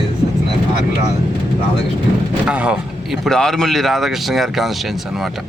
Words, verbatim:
ఇప్పుడు ఆరుమిల్లి రాధాకృష్ణ గారి కాన్స్టిట్యుయెన్సీ అనమాట.